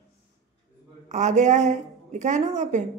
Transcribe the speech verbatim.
आ गया है, लिखा है ना वहाँ पे।